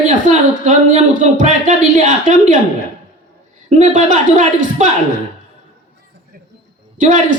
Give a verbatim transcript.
nyasarutkan yang utang mereka dilihatkan dia enggak. Me pa ba curah di sepak na. Curah di